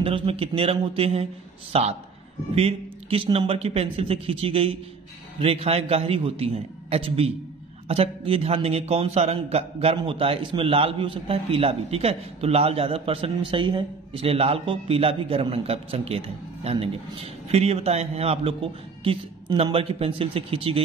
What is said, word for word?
अंदर उसमें कितने रंग होते हैं? सात। फिर किस नंबर की पेंसिल से खींची गई रेखाएं गहरी होती हैं? H B. अच्छा ये ध्यान देंगे कौन सा रंग गर्म होता है, इसमें लाल भी हो सकता है पीला भी, ठीक है, तो लाल ज्यादा परसेंट में सही है, इसलिए लाल को, पीला भी गर्म रंग का संकेत है, ध्यान देंगे। फिर ये बताए हैं आप लोग को किस नंबर की पेंसिल से खींची गई